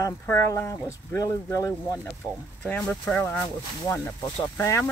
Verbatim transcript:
Um, prayer line was really, really wonderful. Family prayer line was wonderful. So family.